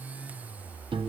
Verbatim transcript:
(no speech)